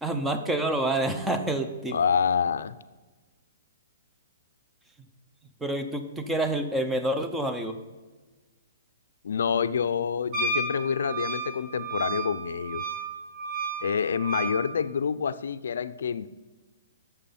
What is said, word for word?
Más cagado lo va a dejar el tipo. Ah, Pero ¿y tú, tú que eras el, el menor de tus amigos? no, yo, yo siempre fui relativamente contemporáneo con ellos. Eh, el mayor del grupo, así, que era el que